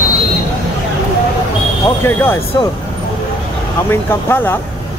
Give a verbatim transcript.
Okay guys, so I'm in Kampala.